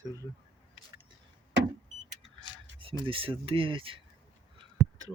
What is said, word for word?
сімдесят дев'ять.